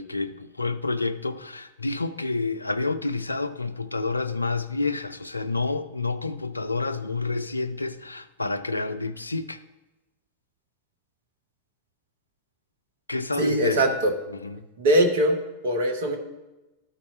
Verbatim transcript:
que fue el proyecto, dijo que había utilizado computadoras más viejas, o sea, no, no computadoras muy recientes para crear DeepSeek. ¿Qué sabes? Sí, exacto. Uh-huh. De hecho, por eso